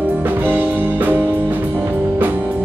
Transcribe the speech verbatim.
(no speech)